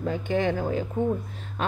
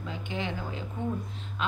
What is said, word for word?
ما كان ويكون